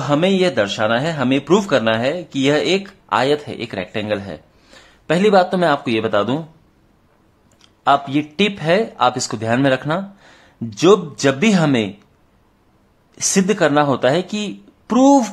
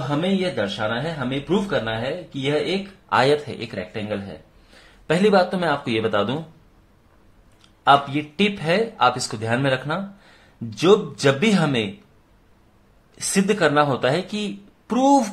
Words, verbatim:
हमें यह दर्शाना है, हमें प्रूव करना है कि यह एक आयत है, एक रेक्टेंगल है। पहली बात तो मैं आपको यह बता दूं, आप ये टिप है, आप इसको ध्यान में रखना। जो जब भी हमें सिद्ध करना होता है कि प्रूव